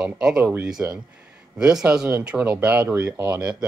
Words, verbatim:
some other reason. This has an internal battery on it that